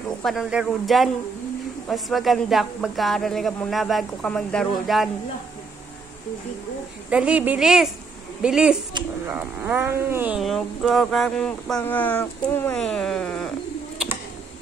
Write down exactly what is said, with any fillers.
Huwag ka ng laro dyan. Mas maganda mag-aaral ka muna bago ka magdaro dyan. Dali, bilis! Bilis! Naman eh, nagdagan pa nga ako eh.